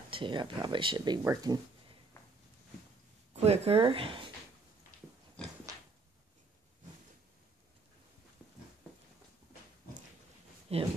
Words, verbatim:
too. I probably should be working quicker. It